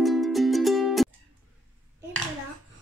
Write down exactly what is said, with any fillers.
(no speech)